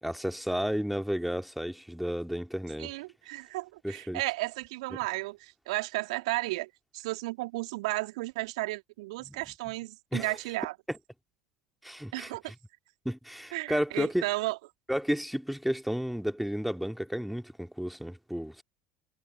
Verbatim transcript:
acessar e navegar sites da, da internet. Sim. Perfeito. É, essa aqui, vamos lá, eu, eu acho que eu acertaria. Se fosse no concurso básico, eu já estaria com duas questões engatilhadas. Cara, pior que, Então, pior que esse tipo de questão, dependendo da banca, cai muito em concurso, né? Tipo,